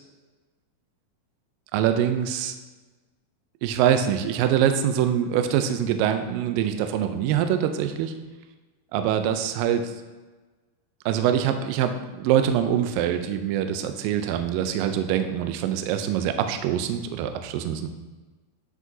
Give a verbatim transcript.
Allerdings, ich weiß nicht, ich hatte letztens so 'n öfters diesen Gedanken, den ich davor noch nie hatte tatsächlich, aber das halt also, weil ich habe ich habe Leute in meinem Umfeld, die mir das erzählt haben, dass sie halt so denken und ich fand das erst immer sehr abstoßend oder abstoßend ist 'n